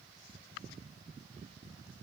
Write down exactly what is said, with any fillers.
(no speech)